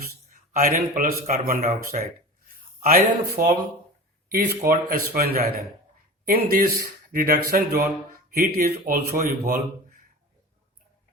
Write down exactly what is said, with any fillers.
iron plus carbon dioxide. Iron form is called a sponge iron. In this reduction zone, heat is also evolved.